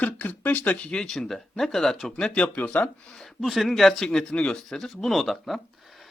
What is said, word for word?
kırk kırk beş dakika içinde ne kadar çok net yapıyorsan bu senin gerçek netini gösterir. Buna odaklan.